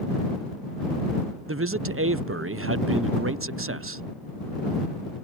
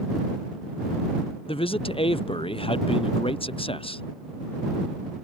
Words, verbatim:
The visit to Avebury had been a great success.